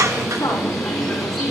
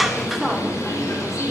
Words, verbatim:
(no speech)